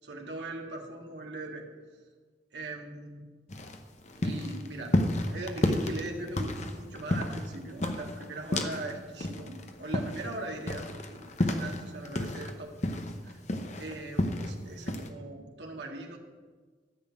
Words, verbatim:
sobre todo el Performance o el L D P. Eh, y mira, he de admitir que el L D P me gustó mucho más al principio, en las primeras horas exquisito, o en la primera hora diría, o sea, me parece top. Eh, ese como tono marino,